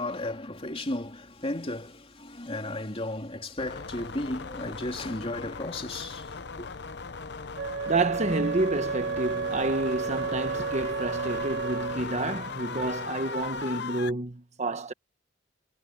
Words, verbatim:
not a professional painter, and I don't expect to be. I just enjoy the process. That's a healthy perspective. I sometimes get frustrated with guitar because I want to improve faster.